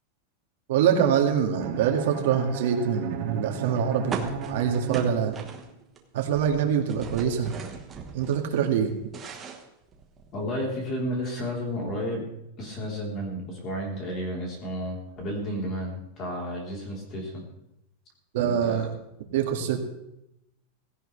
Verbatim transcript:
بقول لك يا معلم، بقالي فترة زهقت من الأفلام العربي. عايز أتفرج على أفلام أجنبي وتبقى كويسة. أنت تقترح لي إيه؟ والله في فيلم لسه نازل من قريب، لسه نازل من أسبوعين تقريبا، اسمه A Building Man بتاع جيسون ستيشن. ده انت إيه قصته؟